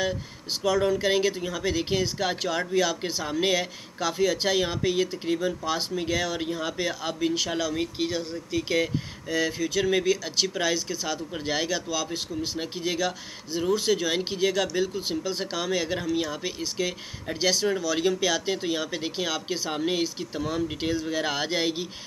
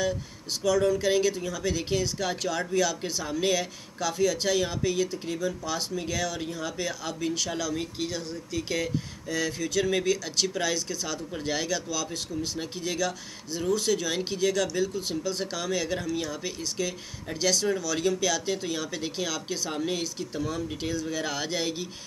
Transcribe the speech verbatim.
Scroll down करेंगे तो यहाँ पे देखें इसका चार्ट भी आपके सामने है, काफ़ी अच्छा यहाँ पे ये तकरीबन पास में गया और यहाँ पे अब इंशाल्लाह उम्मीद की जा सकती है कि फ्यूचर में भी अच्छी प्राइस के साथ ऊपर जाएगा। तो आप इसको मिस ना कीजिएगा, ज़रूर से ज्वाइन कीजिएगा, बिल्कुल सिंपल सा काम है। अगर हम यहाँ पे इसके एडजस्टमेंट वॉल्यूम पे आते हैं तो यहाँ पे देखें आपके सामने इसकी तमाम डिटेल्स वगैरह आ जाएगी।